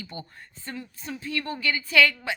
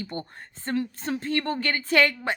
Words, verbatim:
people. Some some people get attacked by